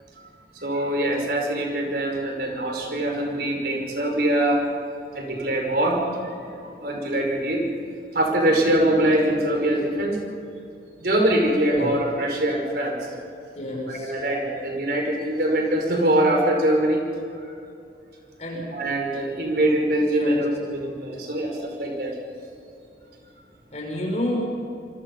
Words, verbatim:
So he assassinated them, and then Austria-Hungary blamed Serbia and declared war on July twenty-eighth. After Russia mobilized in Serbia's defense, Germany declared war on Russia and France by Yes. Grand, and then United Kingdom enters the war after Germany And and invaded Belgium and yes, also Philippines. So yeah, stuff like that. and you know